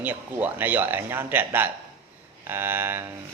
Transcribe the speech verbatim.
nghiệp của này giỏi ở nhan trẻ đại